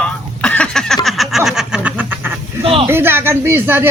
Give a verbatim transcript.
Tidak akan bisa dia.